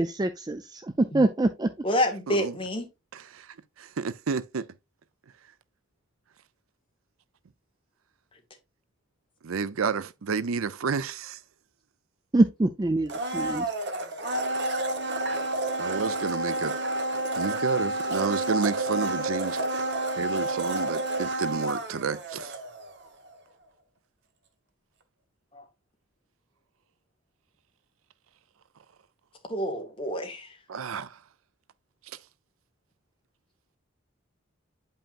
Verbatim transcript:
Sixes. Well, that bit me. They've got a. They need a friend. They need a friend. I was gonna make a. You've got a. No, I was gonna make fun of a James Taylor song, but it didn't work today. Oh boy. Ah.